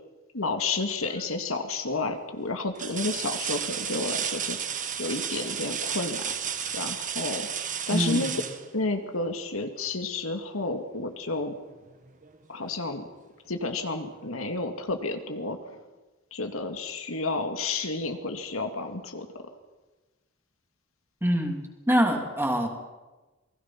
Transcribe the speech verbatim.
老师选一些小说来读，然后读那个小说可能对我来说是有一点点困难。然后，但是那个那个学期之后，我就好像基本上没有特别多觉得需要适应或者需要帮助的了。嗯，那呃，